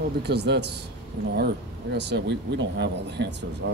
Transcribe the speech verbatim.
Well, because that's, you know, our, like I said, we, we don't have all the answers.